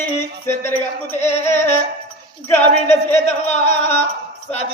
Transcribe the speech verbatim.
చెద్దరు కమ్ముతే గావిండ చేతవ్వా